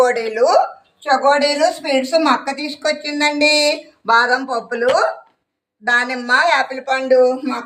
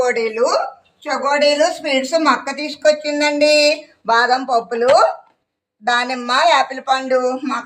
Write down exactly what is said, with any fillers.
చకోడీలు చకోడీలు sweets మా అక్క తీసుకొచ్చిందండి. బాదం పప్పులు, దానిమ్మ, యాపిల్ పండు మా